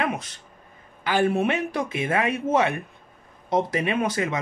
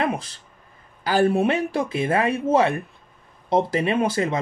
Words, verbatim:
Vamos, al momento que da igual, obtenemos el valor